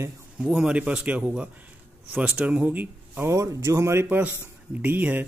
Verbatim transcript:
वो हमारे पास क्या होगा, फर्स्ट टर्म होगी। और जो हमारे पास डी है